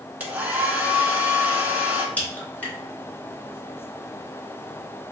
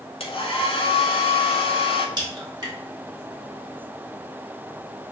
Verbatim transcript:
(no speech)